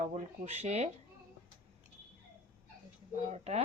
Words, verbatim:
double কুশে বারোটা